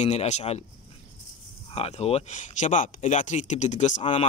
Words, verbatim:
الاشعل هذا هو. شباب اذا تريد تبدا تقص، انا ما